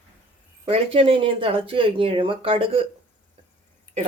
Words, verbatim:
വെളിച്ചെണ്ണ ഇനിയും തിളച്ച് കഴിഞ്ഞ് കഴിയുമ്പോൾ കടുക് ഇടണം.